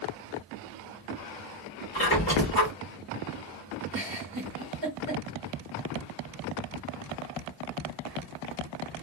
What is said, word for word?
(no speech)